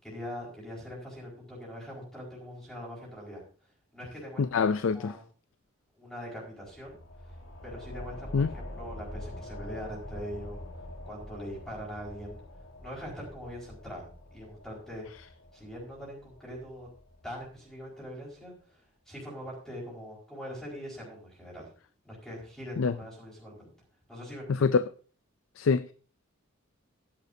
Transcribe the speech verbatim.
quería, quería hacer énfasis en el punto que no deja de mostrarte cómo funciona la mafia en realidad. No es que te muestren Ah, perfecto. una, una decapitación, pero sí te muestran, por ¿Mm? ejemplo, las veces que se pelean entre ellos, cuando le disparan a alguien. No deja de estar como bien centrado y de mostrarte, si bien no tan en concreto, tan específicamente la violencia, sí forma parte como, como de la serie y de ese mundo en general. No es que gire en torno Ya, a eso principalmente. No sé si me explico. perfecto. Sí.